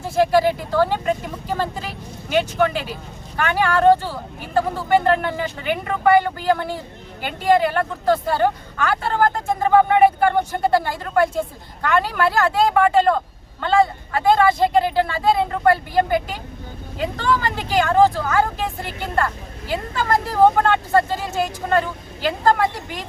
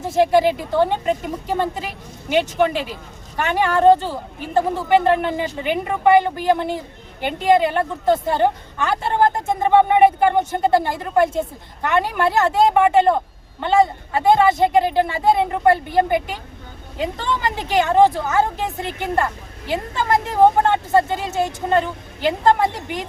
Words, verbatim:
రాజశేఖర్ రెడ్డితోనే ప్రతి ముఖ్యమంత్రి నేర్చుకోండేది. కానీ ఆ రోజు ఇంతకుముందు ఉపేంద్ర అన్నట్లు రెండు రూపాయలు బియ్యం అని ఎన్టీఆర్ ఎలా గుర్తొస్తారో ఆ తర్వాత చంద్రబాబు నాయుడు అధికారం వచ్చినాక దాన్ని ఐదు రూపాయలు చేసి, కానీ మరి అదే బాటలో మళ్ళీ అదే రాజశేఖర్ రెడ్డి అని అదే రెండు రూపాయలు బియ్యం పెట్టి ఎంతో మందికి ఆ రోజు ఆరోగ్యశ్రీ కింద ఎంతమంది ఓపెన్ హార్ట్ సర్జరీలు చేయించుకున్నారు, ఎంతమంది బీద